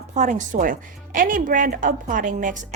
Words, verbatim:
potting soil. Any brand of potting mix